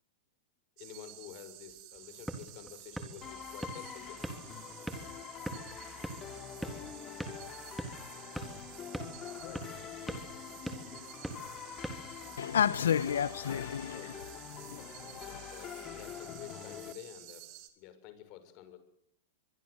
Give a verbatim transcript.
anyone who has this uh, listened to this conversation will be quite helpful to them. Absolutely, absolutely. So we had some great time today, and uh, yes, thank you for this conversation.